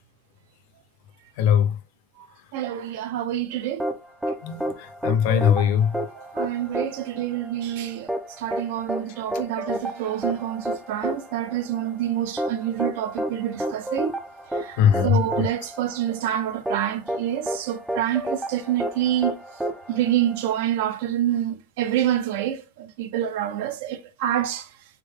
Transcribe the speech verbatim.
Hello, Hello, yeah, how are you today? I'm fine. How are you? I'm great. So today we'll be starting on with the topic that is the pros and cons of pranks. That is one of the most unusual topic we'll be discussing. So Mm-hmm. let's first understand what a prank is. So prank is definitely bringing joy and laughter in everyone's life, the people around us. It adds